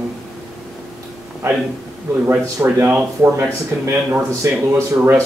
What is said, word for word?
I didn't really write the story down. Four Mexican men north of Saint Louis were arrested.